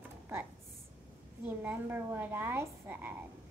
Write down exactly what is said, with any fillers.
But remember what I said.